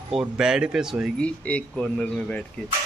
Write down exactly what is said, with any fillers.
और बेड पे सोएगी एक कॉर्नर में बैठ के।